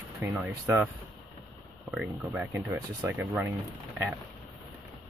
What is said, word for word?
between all your stuff, or you can go back into it. It's just like a running app.